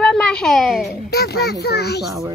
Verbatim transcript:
my head. That's a